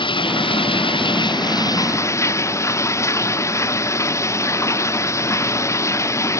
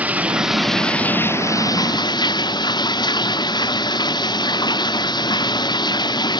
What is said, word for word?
(no speech)